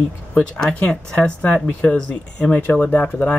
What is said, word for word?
week, which I can't test that because the M H L adapter that I